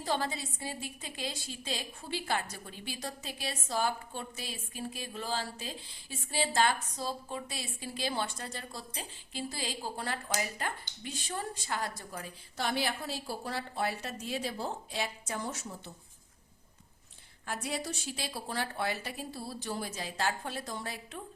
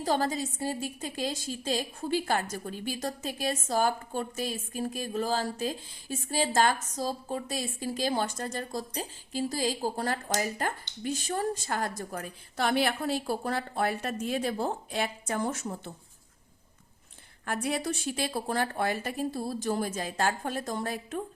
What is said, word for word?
কিন্তু আমাদের স্কিনের দিক থেকে শীতে খুবই কার্যকরী, ভিতর থেকে সফট করতে, স্কিনকে গ্লো আনতে, স্কিনের দাগ সোপ করতে, স্কিনকে ময়শ্চারাইজার করতে কিন্তু এই কোকোনাট অয়েলটা ভীষণ সাহায্য করে। তো আমি এখন এই কোকোনাট অয়েলটা দিয়ে দেব এক চামচ মতো। আর যেহেতু শীতে কোকোনাট অয়েলটা কিন্তু জমে যায়, তার ফলে তোমরা একটু